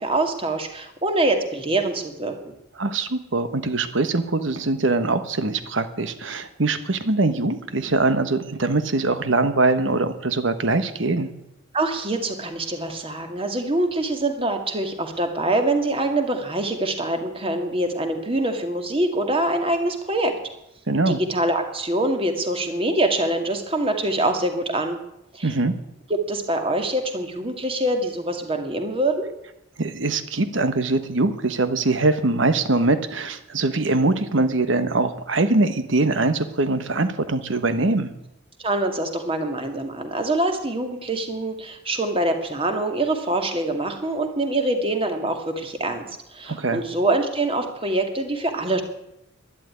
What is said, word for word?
für Austausch, ohne jetzt belehrend zu wirken. Ach super. Und die Gesprächsimpulse sind ja dann auch ziemlich praktisch. Wie spricht man denn Jugendliche an, also damit sie sich auch langweilen oder, oder sogar gleich gehen? Auch hierzu kann ich dir was sagen. Also Jugendliche sind natürlich oft dabei, wenn sie eigene Bereiche gestalten können, wie jetzt eine Bühne für Musik oder ein eigenes Projekt. Genau. Digitale Aktionen wie jetzt Social Media Challenges kommen natürlich auch sehr gut an. Mhm. Gibt es bei euch jetzt schon Jugendliche, die sowas übernehmen würden? Es gibt engagierte Jugendliche, aber sie helfen meist nur mit. Also wie ermutigt man sie denn auch, eigene Ideen einzubringen und Verantwortung zu übernehmen? Schauen wir uns das doch mal gemeinsam an. Also lasst die Jugendlichen schon bei der Planung ihre Vorschläge machen und nehmen ihre Ideen dann aber auch wirklich ernst. Okay. Und so entstehen oft Projekte, die für alle